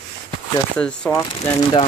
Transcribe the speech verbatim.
just as soft and um,